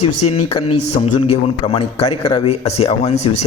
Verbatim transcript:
शिवसैनिकांनी समजून घेऊन प्रामाणिक कार्य करावे असे आवाहन शिवसेना